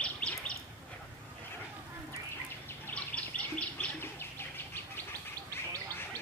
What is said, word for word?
(no speech)